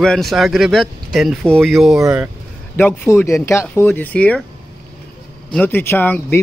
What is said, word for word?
Friends Agri-Vet, and for your dog food and cat food is here. Nutrichang